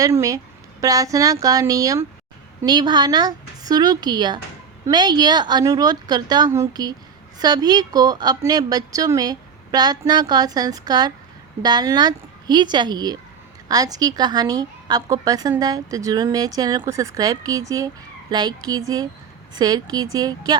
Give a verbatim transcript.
में प्रार्थना का नियम निभाना शुरू किया। मैं यह अनुरोध करता हूँ कि सभी को अपने बच्चों में प्रार्थना का संस्कार डालना ही चाहिए। आज की कहानी आपको पसंद आए तो ज़रूर मेरे चैनल को सब्सक्राइब कीजिए, लाइक कीजिए, शेयर कीजिए। क्या